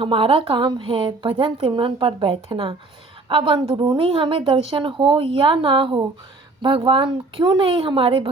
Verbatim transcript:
हमारा काम है भजन सिमरन पर बैठना। अब अंदरूनी हमें दर्शन हो या ना हो, भगवान क्यों नहीं हमारे